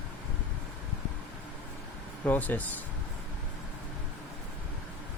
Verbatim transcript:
process.